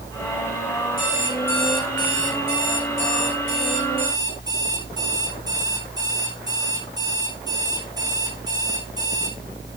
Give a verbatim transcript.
(no speech)